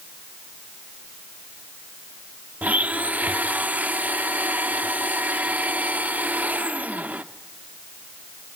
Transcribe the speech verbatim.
(no speech)